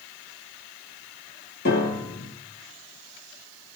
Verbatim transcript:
(no speech)